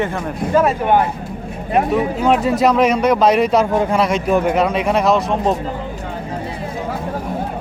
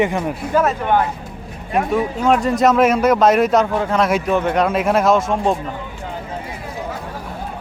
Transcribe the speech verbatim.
এখানে কিন্তু ইমার্জেন্সি আমরা এখান থেকে বাইরে হই, তারপরে খানা খাইতে হবে, কারণ এখানে খাওয়া সম্ভব না।